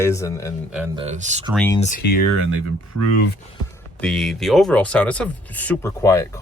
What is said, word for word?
and, and, and the screens here, and they've improved the, the overall sound. It's a super quiet car.